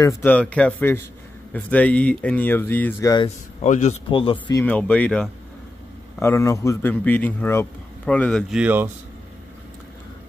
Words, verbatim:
If the catfish, if they eat any of these guys, I'll just pull the female beta. I don't know who's been beating her up. Probably the Geos.